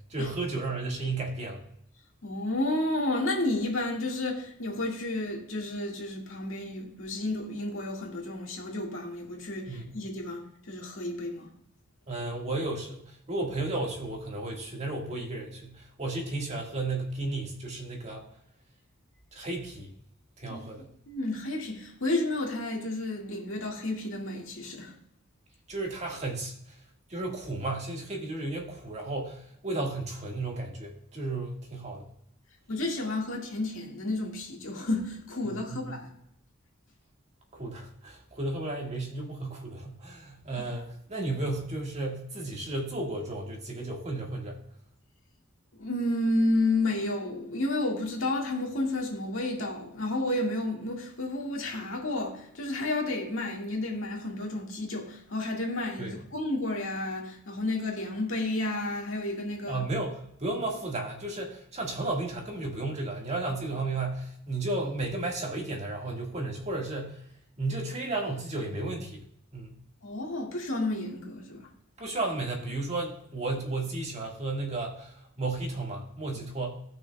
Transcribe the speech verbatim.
就是喝酒让人的声音改变了。哦，那你一般就是你会去，就是就是旁边有不是英国英国有很多这种小酒吧吗？你会去一些地方就是喝一杯吗？嗯，我有时如果朋友叫我去，我可能会去，但是我不会一个人去。我是挺喜欢喝那个 Guinness， 就是那个黑啤，挺好喝的。嗯，黑啤我一直没有太就是领略到黑啤的美，其实。就是它很就是苦嘛，其实黑啤就是有点苦，然后味道很纯那种感觉，就是挺好的。我就喜欢喝甜甜的那种啤酒，苦的喝不来。苦的，苦的喝不来也没事，就不喝苦的。呃，那你有没有就是自己试着做过这种，就几个酒混着混着？嗯，没有，因为我不知道他们混出来什么味道，然后我也没有我我我查过，就是他要得买，你得买很多种基酒，然后还得买棍棍呀，然后那个量杯呀，还有一个那个啊，没有，不用那么复杂，就是像长岛冰茶根本就不用这个，你要想自己做长岛冰茶，你就每个买小一点的，然后你就混着，或者是你就缺一两种基酒也没问题，嗯。哦，不需要那么严格是吧？不需要那么严格，比如说我我自己喜欢喝那个。Mojito 嘛，莫吉托，